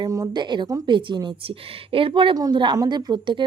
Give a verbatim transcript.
এর মধ্যে এরকম পেঁচিয়ে নিচ্ছি। এরপরে বন্ধুরা আমাদের প্রত্যেকের